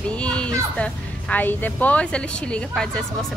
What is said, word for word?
vista. Aí depois eles te ligam para dizer se você